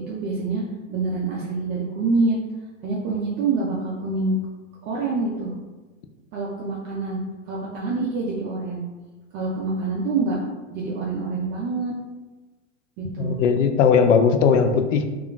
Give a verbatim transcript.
itu biasanya beneran asli dari kunyit. Hanya kunyit tuh nggak bakal kuning oren gitu. Kalau ke makanan, kalau ke tangan iya jadi oren. Kalau ke makanan tuh nggak jadi oren-oren banget gitu. Jadi tahu yang bagus tahu yang putih.